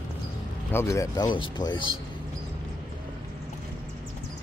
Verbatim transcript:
Probably that Bella's place.